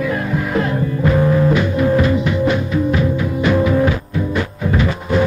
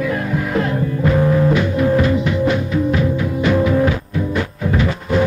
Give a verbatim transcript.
(no speech)